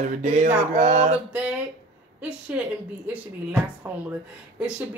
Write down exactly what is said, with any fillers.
Rodeo got Drive. All of that. It shouldn't be. It should be less homeless. It should be.